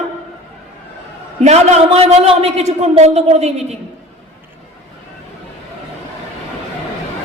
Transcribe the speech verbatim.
না না আমায় বলো, আমি কিছুক্ষণ বন্ধ করে দিই মিটিং।